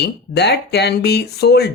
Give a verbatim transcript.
that can be sold